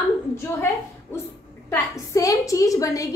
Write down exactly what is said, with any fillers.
हम जो है उस सेम चीज बनेगी